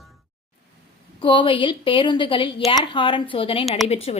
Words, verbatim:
கோவையில் பேருந்துகளில் ஏர் ஹாரன் சோதனை நடைபெற்று